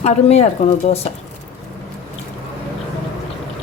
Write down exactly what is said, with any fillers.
அருமையாக இருக்கணும் தோசை.